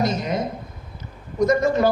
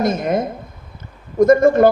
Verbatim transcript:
नहीं है, उधर लोग